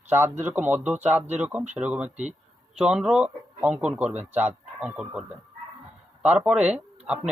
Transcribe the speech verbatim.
চাঁদ যেরকম অর্ধ চাঁদ যেরকম সেরকম একটি চন্দ্র অঙ্কন করবেন, চাঁদ অঙ্কন করবেন। তারপরে আপনি